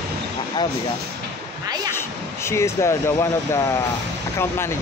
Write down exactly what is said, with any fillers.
Uh, Albi, yeah. Ah, yeah. She is the, the one of the account manager.